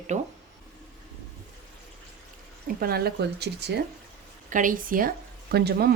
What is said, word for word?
இப்போ நல்லா கொதிச்சிடுச்சு. கடைசியாக கொஞ்சமாக